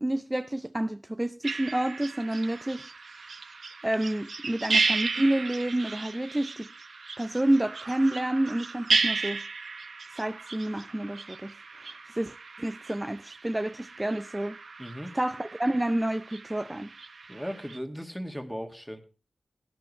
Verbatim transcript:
nicht wirklich an die touristischen Orte, sondern wirklich ähm, mit einer Familie leben oder halt wirklich die Personen dort kennenlernen und nicht einfach nur so Sightseeing machen oder so. Das, das ist nicht so meins. Ich bin da wirklich gerne so, ich Mhm. tauche da gerne in eine neue Kultur rein. Ja, okay, das finde ich aber auch schön.